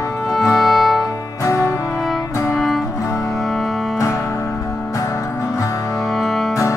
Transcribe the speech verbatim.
(no speech)